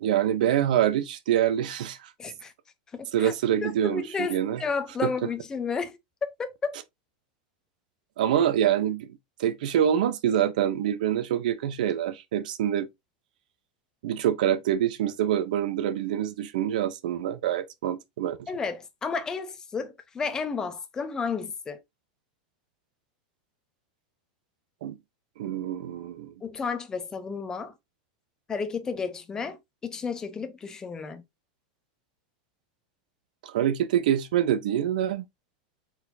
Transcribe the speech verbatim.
Yani B hariç diğerleri sıra sıra Nasıl bir gidiyormuşum test gene. cevaplama biçimi? Ama yani b tek bir şey olmaz ki zaten birbirine çok yakın şeyler. Hepsinde birçok karakteri de içimizde ba barındırabildiğimizi düşününce aslında gayet mantıklı bence. Evet ama en sık ve en baskın hangisi? Hımm. Utanç ve savunma, harekete geçme, içine çekilip düşünme. Harekete geçme de değil de